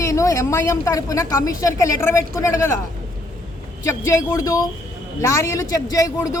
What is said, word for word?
నేను ఎంఐఎం తరపున కమిషనర్కి లెటర్ పెట్టుకున్నాడు కదా, చెక్ చేయకూడదు, లారీలు చెక్ చేయకూడదు,